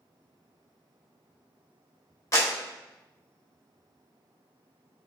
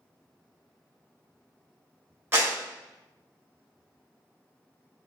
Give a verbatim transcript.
(no speech)